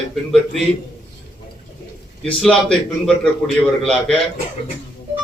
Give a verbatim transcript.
பின்பற்றி இஸ்லாத்தை பின்பற்றக்கூடியவர்களாக